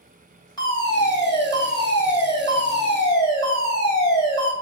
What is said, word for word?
(no speech)